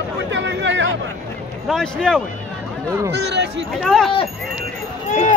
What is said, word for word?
راه شلاوي